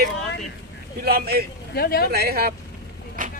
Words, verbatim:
พี่ลอมเอ๊ะเดี๋ยวเดี๋ยวไหนครับ